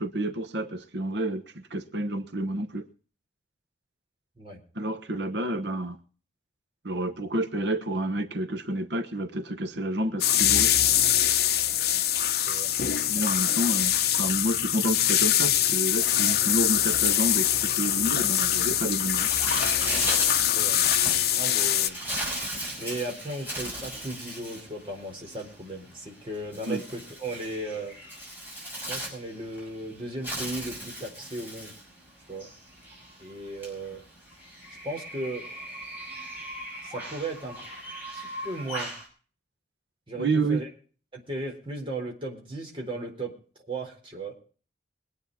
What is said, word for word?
peux payer pour ça parce qu'en vrai, tu te casses pas une jambe tous les mois non plus. Ouais. Alors que là-bas, eh ben, genre, euh, pourquoi je paierais pour un mec euh, que je connais pas qui va peut-être se casser la jambe parce qu'il est bourré? Mais en même temps, euh, enfin, moi je suis content que ce soit comme ça parce que là, si un jour je me casse la jambe et que je peux payer dix mille, eh ben, je vais pas les dix mille. Mais après, on ne paye pas que dix euros, tu vois, par mois. C'est ça le problème. C'est que d'un autre côté, on est, euh, je pense qu'on est le deuxième pays le plus taxé au monde, tu vois. Et euh, je pense que ça pourrait être un petit peu moins. J'aurais Oui, oui. préféré atterrir plus dans le top dix que dans le top trois, tu vois.